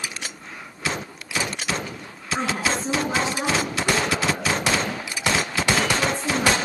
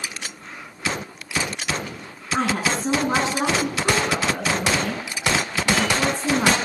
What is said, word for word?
I have so much left to cook.